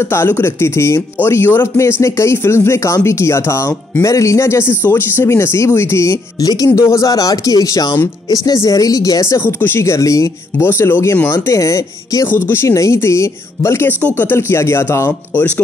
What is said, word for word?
ताल्लुक रखती थी और यूरोप में इसने कई फिल्म्स में काम भी किया था। मैरिलीना जैसी सोच इसे भी नसीब हुई थी, लेकिन दो हज़ार आठ की एक शाम इसने जहरीली गैस से खुदकुशी कर ली। बहुत से लोग ये मानते हैं कि ये खुदकुशी नहीं थी बल्कि इसको कत्ल किया गया था और इसको